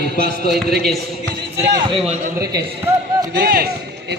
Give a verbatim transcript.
Pasto Enriquez. Enriquez Rewan, Enriquez. Enriquez.